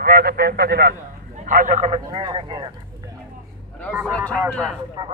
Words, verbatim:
هذا بين صدنا حاجة خمسمية